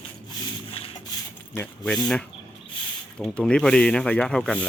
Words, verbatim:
เนี่ยเว้นนะตรงตรงนี้พอดีนะระยะเท่ากันแหละ